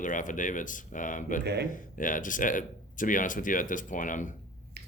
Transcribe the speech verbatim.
their affidavits. Um, but okay. yeah, just uh, to be honest with you, at this point, I'm